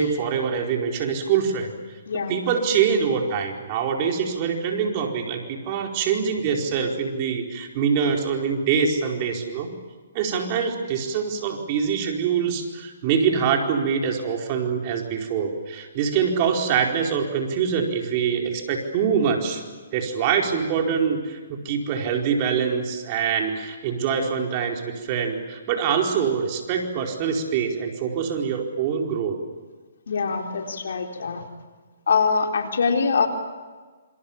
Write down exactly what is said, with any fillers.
forever, as we mentioned, a school friend. So Yeah. people change over time. Nowadays, it's very trending topic. Like people are changing their self in the minutes or in days, some days, you know. And sometimes distance or busy schedules make it hard to meet as often as before. This can cause sadness or confusion if we expect too much. That's why it's important to keep a healthy balance and enjoy fun times with friends, but also respect personal space and focus on your own growth. Yeah, that's right. Uh, uh, actually, uh,